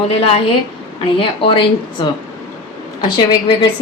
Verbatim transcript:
लावलेला आहे आणि हे ऑरेंजचं असे वेगवेगळे